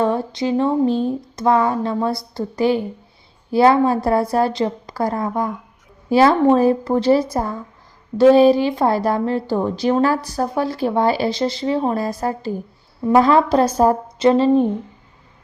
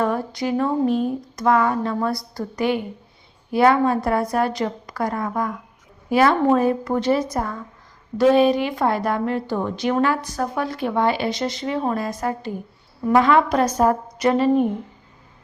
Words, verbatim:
चिनोमी त्वा नमस्तुते या मंत्राचा जप करावा. यामुळे पूजेचा दुहेरी फायदा मिळतो. जीवनात सफल किंवा यशस्वी होण्यासाठी महाप्रसाद जननी